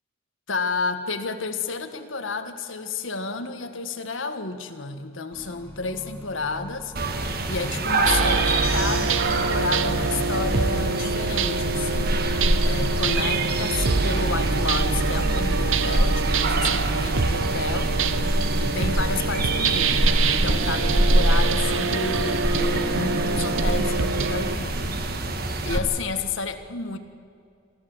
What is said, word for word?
Tá, teve a terceira temporada que saiu esse ano e a terceira é a última. Então são três temporadas e é tipo uma série que cada temporada é uma história diferente, assim. É, conecta-se pelo White Lotus, que é a família dela, tipo, como se fosse a família dela, e tem várias partes do livro. Então cada temporada é sobre um dos hotéis que eu fui ali. E assim, essa série é muito